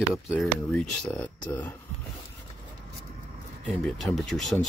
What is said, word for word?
get up there and reach that uh, ambient temperature sensor.